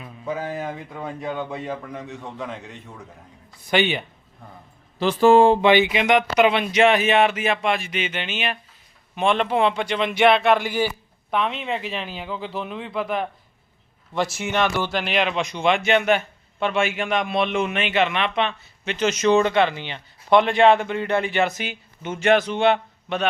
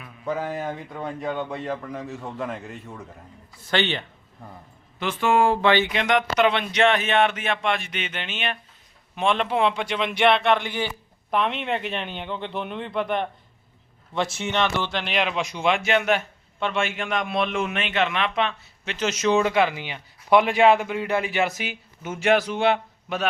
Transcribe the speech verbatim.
ਪਰ ਐ ਆ ਵੀ ਤਰਵੰਜਾ ਵਾਲਾ ਬਾਈ ਆਪਣਾ ਵੀ ਸੌਦਾ ਨਾ ਕਰੇ, ਛੋੜ ਕਰਾਂਗੇ। ਸਹੀ ਆ। ਹਾਂ ਦੋਸਤੋ ਬਾਈ ਕਹਿੰਦਾ ਤਰਵੰਜਾ ਹਜ਼ਾਰ ਦੀ ਆਪਾਂ ਅੱਜ ਦੇ ਦੇਣੀ ਆ। ਮੁੱਲ ਭਾਵੇਂ ਪਚਵੰਜਾ ਕਰ ਲਈਏ ਤਾਂ ਵੀ ਵਿਕ ਜਾਣੀ ਆ, ਕਿਉਂਕਿ ਤੁਹਾਨੂੰ ਵੀ ਪਤਾ ਵੱਛੀ ਨਾਲ ਦੋ ਤਿੰਨ ਹਜ਼ਾਰ ਪਸ਼ੂ ਵੱਧ ਜਾਂਦਾ। ਪਰ ਬਾਈ ਕਹਿੰਦਾ ਮੁੱਲ ਉਨਾ ਹੀ ਕਰਨਾ ਆਪਾਂ, ਵਿੱਚੋਂ ਛੋੜ ਕਰਨੀ ਆ। ਫੁੱਲ ਜਾਤ ਬਰੀਡ ਵਾਲੀ ਜਰਸੀ, ਦੂਜਾ ਸੂਆ।